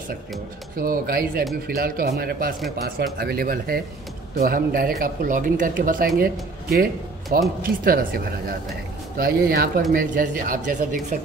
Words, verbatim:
सकते हो। तो गाइस अभी फ़िलहाल तो हमारे पास में पासवर्ड अवेलेबल है, तो हम डायरेक्ट आपको लॉगिन करके बताएंगे कि फॉर्म किस तरह से भरा जाता है। तो आइए यहाँ पर मैं जैसे आप जैसा देख सकते